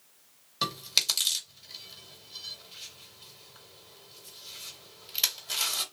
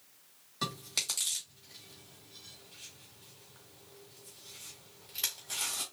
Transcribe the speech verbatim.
(no speech)